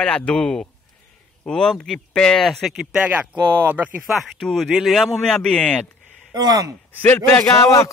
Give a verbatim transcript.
trabalhador, o homem que pesca, que pega a cobra, que faz tudo. Ele ama o meio ambiente. Eu amo. Se ele eu pegar uma